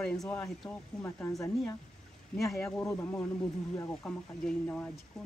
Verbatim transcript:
Lorenzo ahitwo kuma Tanzania ni aheagwo rutha muno ni muthuri agoka makajoina Wanjiku.